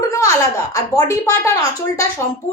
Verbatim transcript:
আলাদা, আর body part আর আঁচলটা সম্পূর্ণ